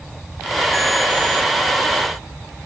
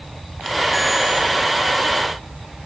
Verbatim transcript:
(no speech)